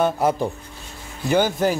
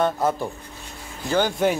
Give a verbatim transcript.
Ato. Yo enseño